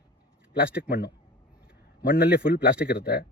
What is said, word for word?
Plastic ಮಣ್ಣು, ಮಣ್ಣಲ್ಲಿ full plastic ಇರುತ್ತೆ.